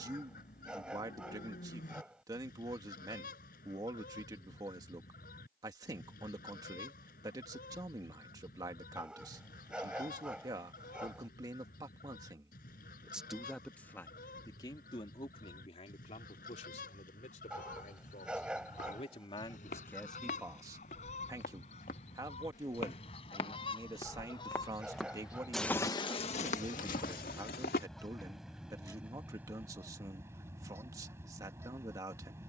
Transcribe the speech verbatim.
Drew acquired the pregnancy, turning towards his men, who all were treated before his look. "I think, on the contrary, that it's a charming night," replied the Countess, "and those who are here will complain of but one thing. It's too rapid flying." They came to an opening behind a clump of bushes and in the midst of a pile of rocks, through which a man could scarcely pass. "Thank you. Have what you will," and he made a sign to Franz to take what he wanted. He was waiting, but as Albert had told him that he would not return so soon, Franz sat down without him.